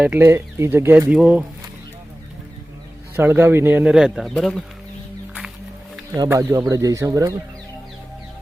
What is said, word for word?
એટલે એ જગ્યાએ દીવો સળગાવીને અને રહેતા. બરાબર, આ બાજુ આપણે જઈશું. બરાબર,